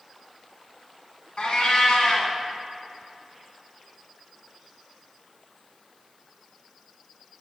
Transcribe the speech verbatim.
(no speech)